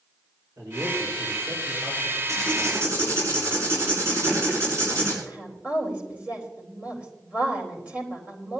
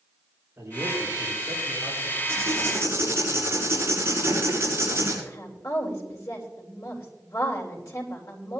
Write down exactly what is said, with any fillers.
People have always possessed the most violent temper among